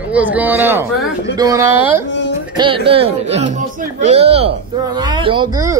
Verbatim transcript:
What's going on? You doing all right? Cat Daddy. Yeah. Doing all right? Doing good.